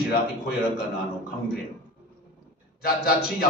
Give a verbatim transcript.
ꯏꯈꯣꯏꯔ ꯀꯅꯥꯅꯣ ꯈꯪꯗ꯭ꯔꯦ ꯖꯥꯠ ꯖꯥꯠꯁꯤ